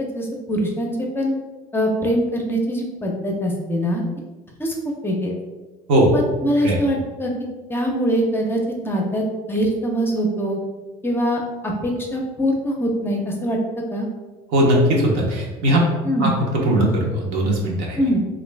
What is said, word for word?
जसं पुरुषांचे पण अ, प्रेम करण्याची जी पद्धत असते ना, ती खरंच खूप वेगळी असते. हो, मग तुम्हाला खरं आहे. असं वाटतं का, की त्यामुळे कदाचित नात्यात गैरसमज होतो किंवा अपेक्षा पूर्ण होत नाहीत असं वाटतं का? हो, नक्कीच होतात. मी हा हा हं, फक्त पूर्ण करतो. दोनच मिनिटं राहिली. हं.